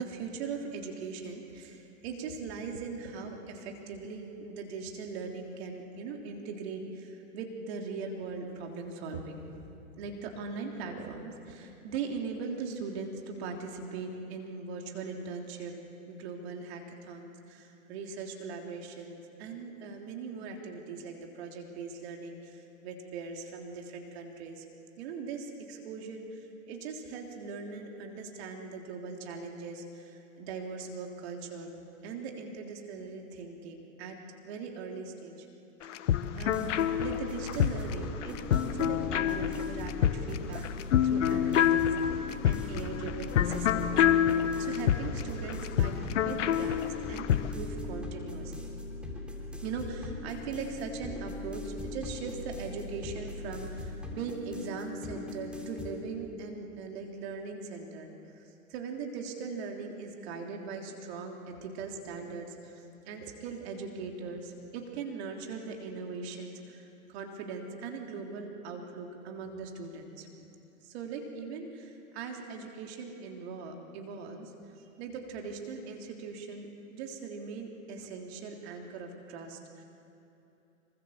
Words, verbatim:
The future of education, it just lies in how effectively the digital learning can, you know, integrate with the real world problem solving. Like the online platforms, they enable the students to participate in virtual internship, global hackathons, research collaborations, and uh, many more activities like the project-based learning with peers from different countries. You know, this exposure, it just helps learner understand the global challenges, diverse work culture, and the interdisciplinary thinking at very early stage. And with the digital learning, it also like allows for rapid feedback through analytics and A I-driven assessment, so helping students identify the gaps and improve continuously. You know, I feel like such an approach just shifts the education from being exam centered to living and uh, like learning centered. So when the digital learning is guided by strong ethical standards and skilled educators, it can nurture the innovations, confidence, and a global outlook among the students. So like even as education involve, evolves, like the traditional institution just remain essential anchor of trust